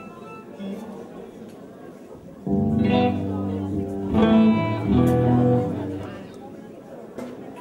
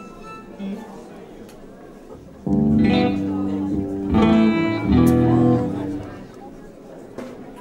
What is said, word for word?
(no speech)